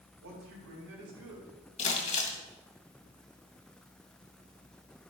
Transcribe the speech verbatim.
What do you bring that is good?